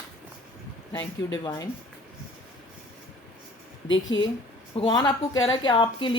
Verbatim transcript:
Thank you divine. देखिए भगवान आपको कह रहा है कि आपके लिए